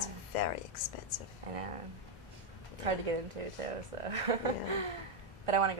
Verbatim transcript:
It's very expensive. I know. It's yeah. hard to get into too. So. Yeah. But I want to go.